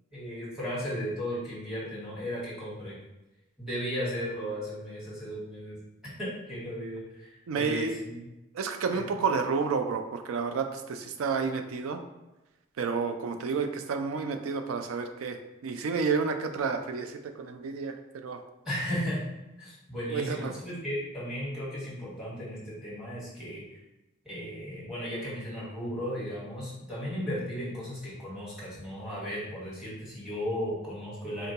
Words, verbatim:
eh, frase de todo el que invierte, ¿no? Era que compre. Debía hacerlo hace un mes, hace dos meses. Qué jodido. Y Me, sí. es que cambié un poco de rubro, bro, porque la verdad, este, sí estaba ahí metido, pero como te digo, hay que estar muy metido para saber qué. Y sí me llevé una que otra feriecita con Nvidia, pero ahorita Buenísimo. no. ¿Sabes qué? También creo que es importante en este tema es que, eh, bueno, ya que mencionas rubro, digamos, también invertir en cosas que conozcas, ¿no? A ver, por decirte, si yo conozco el área